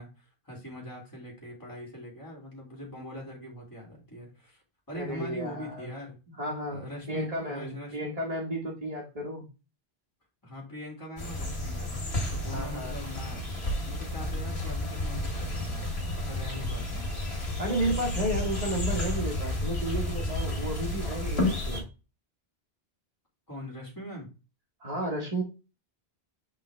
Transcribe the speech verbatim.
हंसी मजाक से लेके पढ़ाई से लेके यार, मतलब मुझे बमोला सर की बहुत याद आती है। और एक अरे हमारी वो भी थी यार, यार, हाँ हाँ, रश्मि Priyanka ma'am, rush, rush Priyanka ma'am भी तो थी, याद करो। हाँ प्रियंका मैम और रश्मि मैम, तो हाँ दोनों हाँ। मतलब हाँ, मुझे क्या था यार, केमिस्ट्री में उनके साथ में यार रह नहीं पाता हूँ। अरे मेरे पास है यार, उनका नंबर है मेरे पास, तुम्हें चाहिए तो बताओ, वो अभी भी है मेरे पास। कौन, रश्मि मैम? हाँ, रश्मि।